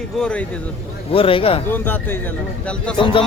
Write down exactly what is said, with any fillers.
गोर आहे त्याचं. गोर आहे का? दोन दात आहे त्याला. त्याला